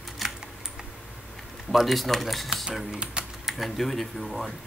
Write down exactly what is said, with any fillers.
but it's not necessary. You can do it if you want.